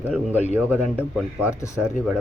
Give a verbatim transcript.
உங்கள் யோகதண்டம் பொன் பார்த்த சாரதி வட